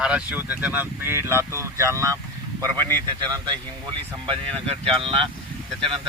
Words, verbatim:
धाराशिव, त्याच्यानंतर बीड, लातूर, जालना, परभणी, त्याच्यानंतर हिंगोली, संभाजीनगर, जालना, त्याच्यानंतर